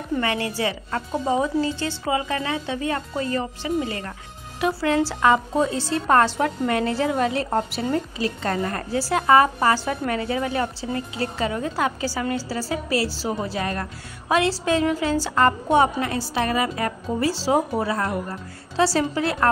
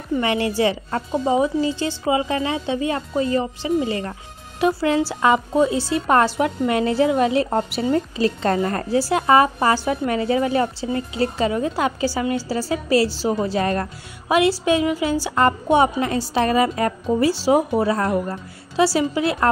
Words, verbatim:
Manager, आपको बहुत नीचे स्क्रॉल करना है तभी आपको ये ऑप्शन मिलेगा। तो फ्रेंड्स आपको इसी पासवर्ड मैनेजर वाले ऑप्शन में क्लिक करना है। जैसे आप पासवर्ड मैनेजर वाले ऑप्शन में क्लिक करोगे तो आपके सामने इस तरह से पेज शो हो जाएगा और इस पेज में फ्रेंड्स आपको अपना इंस्टाग्राम ऐप को भी शो हो रहा होगा। तो सिंपली आप